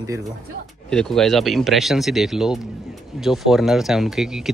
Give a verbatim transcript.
मंदिर को। ये देखो गाइस, आप इम्प्रेशन ही देख लो जो फॉरेनर्स हैं उनके कि